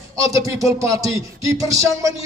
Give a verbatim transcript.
of the People Party. Die persiang